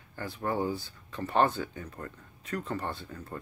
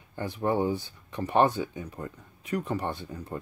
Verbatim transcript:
as well as composite input, two composite inputs.